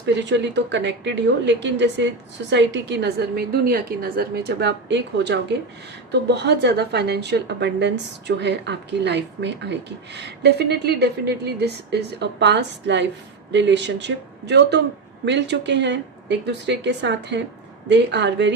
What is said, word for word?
Spiritually तो connected ही हो, लेकिन जैसे सोसाइटी की नज़र में, दुनिया की नज़र में जब आप एक हो जाओगे तो बहुत ज़्यादा फाइनेंशियल अबंडेंस जो है आपकी लाइफ में आएगी। Definitely definitely this is a past life relationship. जो तो मिल चुके हैं, एक दूसरे के साथ हैं, दे आर वेरी